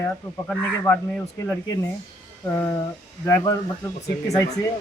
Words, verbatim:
तो पकड़ने के बाद में उसके लड़के ने ड्राइवर मतलब सीट की साइड से